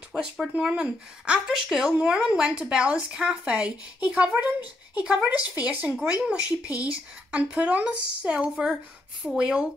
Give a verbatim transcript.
whispered Norman. After school, Norman went to Bella's cafe. He covered him, he covered his face in green mushy peas and put on a silver foil